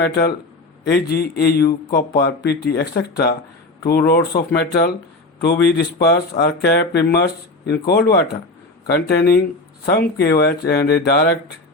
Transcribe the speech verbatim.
metal A G, A U, copper, P T, et cetera. Two rods of metal to be dispersed are kept immersed in cold water containing some K O H and a direct